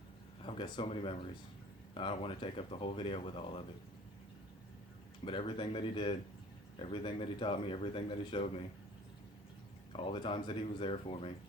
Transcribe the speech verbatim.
I've got so many memories. I don't want to take up the whole video with all of it. But everything that he did, everything that he taught me, everything that he showed me, all the times that he was there for me,